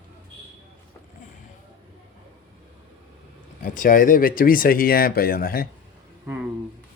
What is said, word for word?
ਅੱਛਾ ਇਹਦੇ ਵਿੱਚ ਵੀ ਸਹੀ ਐ ਪੈ ਜਾਂਦਾ ਹੈ। ਹੂੰ